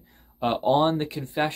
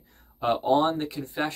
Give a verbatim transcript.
uh, on the confession